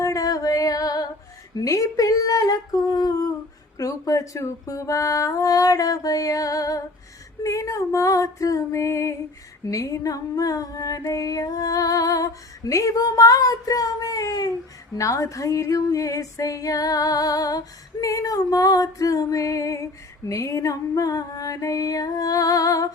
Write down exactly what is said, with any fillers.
వాడవయా నీ పిల్లలకు కృప చూపు వాడవయా నిన్ను మాత్రమే నీ నమ్మనయ్యా నీవు మాత్రమే నా ధైర్యం యేసయ్యా నిన్ను మాత్రమే నీ నమ్మనయ్యా